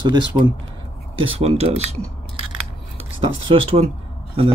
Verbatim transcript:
So this one, this one does. So that's the first one, and then